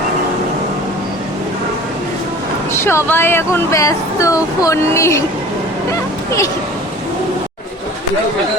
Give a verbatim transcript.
সবাই এখন ব্যস্ত ফোন নিয়ে।